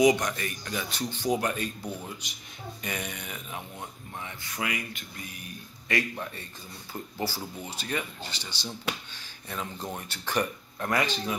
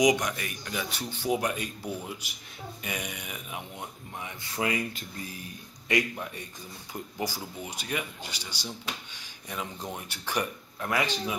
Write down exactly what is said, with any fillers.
four by eight. I got two four by eight boards, and I want my frame to be eight by eight because I'm going to put both of the boards together. Just that simple. And I'm going to cut. I'm actually going to